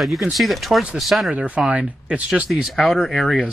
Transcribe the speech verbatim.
You can see that towards the center they're fine. It's just these outer areas